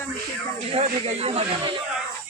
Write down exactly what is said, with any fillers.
ঠিক আছে